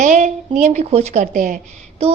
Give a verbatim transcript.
नए नियम की खोज करते हैं। तो